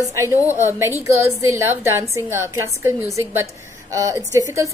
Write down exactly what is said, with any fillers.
I know uh, many girls, they love dancing uh, classical music, but uh, it's difficult for